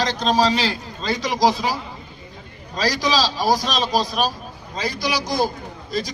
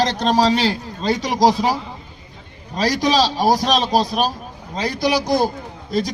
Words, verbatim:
కార్యక్రమాన్ని రైతుల కోసం, రైతుల అవసరాల కోసం, రైతులకు